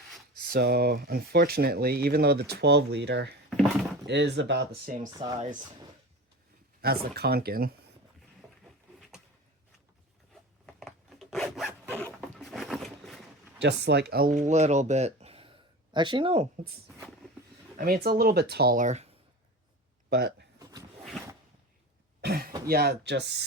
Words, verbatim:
So unfortunately, even though the twelve liter is about the same size as the Kanken, just like a little bit, actually no, it's, I mean, it's a little bit taller, but yeah, just